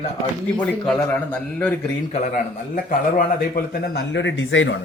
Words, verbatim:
അടിപൊളി കളറാണ്, നല്ലൊരു ഗ്രീൻ കളറാണ്, നല്ല കളറുമാണ്, അതേപോലെ തന്നെ നല്ലൊരു ഡിസൈനുമാണ്.